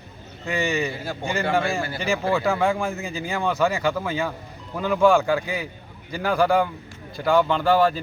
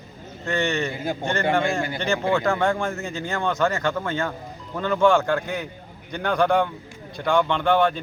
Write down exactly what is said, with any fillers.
ਤੇ ਜਿਹੜੇ ਨਵੇਂ ਜਿਹੜੀਆਂ ਪੋਸਟਾਂ ਮਹਿਕਮਾ ਦੀਆਂ ਜਿੰਨੀਆਂ ਵਾ ਸਾਰੀਆਂ ਖਤਮ ਹੋਈਆਂ, ਉਹਨਾਂ ਨੂੰ ਬਹਾਲ ਕਰਕੇ ਜਿੰਨਾ ਸਾਡਾ ਸਟਾਫ ਬਣਦਾ ਵਾ